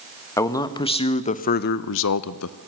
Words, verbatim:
I will not pursue the further result of the